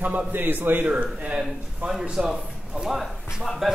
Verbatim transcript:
come up days later and find yourself a lot, lot better.